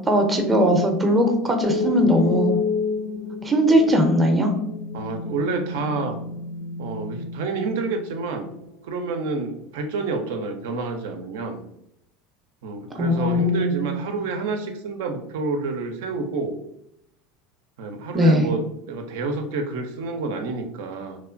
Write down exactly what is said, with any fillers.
나 집에 와서 블로그까지 쓰면 너무 힘들지 않나요? 아, 원래 다, 어, 당연히 힘들겠지만, 그러면은 발전이 없잖아요. 변화하지 않으면. 음, 그래서 어, 힘들지만 하루에 하나씩 쓴다 목표를 세우고, 음, 하루에 네. 뭐 내가 대여섯 개 글 쓰는 건 아니니까,